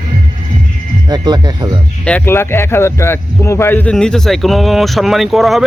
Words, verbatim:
এক লাখ এক হাজার এক লাখ এক হাজার টাকা। কোনো ভাই যদি নিতে চাই কোনো সম্মানী করা হবে?